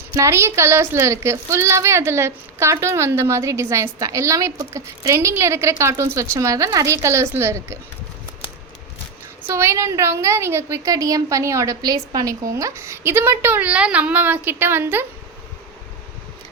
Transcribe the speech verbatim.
நிறைய கலர்ஸில் இருக்குது. ஃபுல்லாகவே அதில் கார்ட்டூன் வந்த மாதிரி டிசைன்ஸ் தான். எல்லாமே இப்போ ட்ரெண்டிங்கில் இருக்கிற கார்ட்டூன்ஸ் வச்ச மாதிரி தான் நிறைய கலர்ஸில் இருக்குது. ஸோ வேணுன்றவங்க நீங்கள் குயிக்காக டிஎம் பண்ணி ஆர்டர் ப்ளேஸ் பண்ணிக்கோங்க. இது மட்டும் இல்லை, நம்ம கிட்ட வந்து